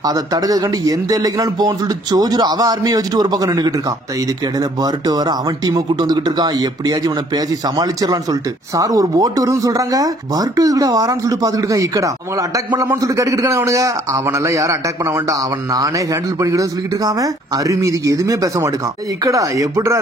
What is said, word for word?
அதை தடுக்க கண்டு எந்த எல்லைக்குனாலும் போன்னு சொல்லிட்டு சோஜுரு அவன் ஆர்மியை வச்சுட்டு ஒரு பக்கம் நின்றுகிட்டு இருக்கான். இதுக்கு இடையில பருட்டு வர அவன் டீமை கூட்டு வந்துகிட்டு இருக்கான். எப்படியாச்சும் இவனை பேசி சமாளிச்சிடலாம்னு சொல்லிட்டு சார் ஒரு போட் வருதுன்னு சொல்றாங்க. பருட்டு இதுக்கிட்ட வரான்னு சொல்லிட்டு பாத்துக்கிட்டு இருக்கான். இக்கடா அவங்களை அட்டாக் பண்ணலாமான்னு சொல்லிட்டு கேட்டுக்கிட்டு இருக்கான். அவனுங்க அவனெல்லாம் யாரும் அட்டாக் பண்ண வேண்டாம், அவன் நானே ஹேண்டில் பண்ணிக்கிட்டு சொல்லிட்டு இருக்கான். அவன் அருமி இதுக்கு எதுவுமே பேச மாட்டேக்கான். இக்கடா எப்படிடா